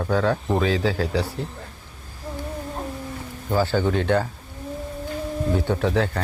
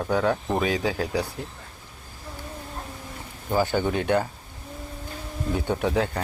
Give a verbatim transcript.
আপনারা উড়ে দেখাইতেছি। তো আশা করি এটা ভিতরটা দেখায়।